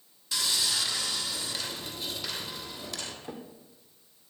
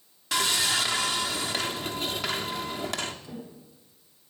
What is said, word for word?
(no speech)